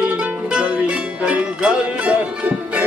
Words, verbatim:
Twinkle, twinkle,